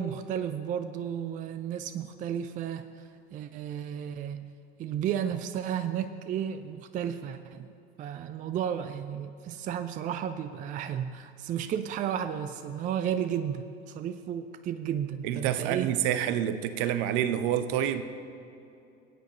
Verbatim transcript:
مختلف برضو، الناس مختلفة، آه، البيئة نفسها هناك ايه مختلفة يعني. فالموضوع بقى يعني في الساحل بصراحة بيبقى حلو، بس مشكلته حاجة واحدة بس، ان هو غالي جدا، مصاريفه كتير جدا، انت فانت في انهي ايه. ساحل اللي بتتكلم عليه، اللي هو الطيب؟